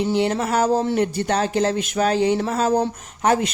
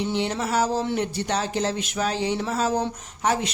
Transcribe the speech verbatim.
नमः ओम निर्जिता किल विश्वायै नमः ओम हा